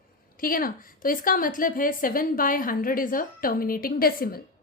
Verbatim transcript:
ठीक है ना। तो इसका मतलब है seven by hundred is a terminating decimal.